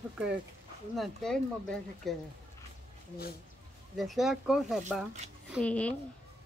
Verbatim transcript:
Porque una tengo veces que eh, desea cosas, va. Sí.